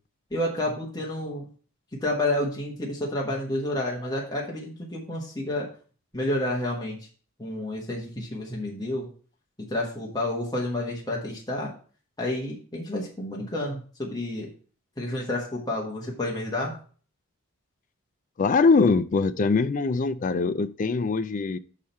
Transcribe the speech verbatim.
Eu acabo tendo que trabalhar o dia inteiro e só trabalho em dois horários, mas ac- acredito que eu consiga melhorar realmente com essas dicas que você me deu de tráfego pago. Eu vou fazer uma vez para testar, aí a gente vai se comunicando sobre essa questão de tráfego pago. Você pode me ajudar? Claro, porra, tu é meu irmãozão, cara. Eu, eu tenho hoje.